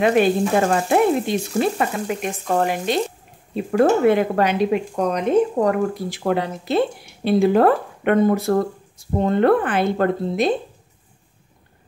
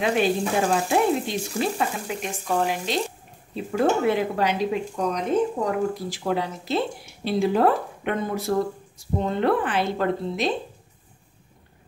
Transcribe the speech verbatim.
వేగిన తర్వాత ఇవి తీసుకుని పక్కన పెట్టేసుకోవాలండి. ఇప్పుడు వేరొక బాండీ పెట్టుకోవాలి కూర ఉడికించుకోవడానికి. ఇందులో రెండు మూడు స్పూన్లు ఆయిల్ పడుతుంది.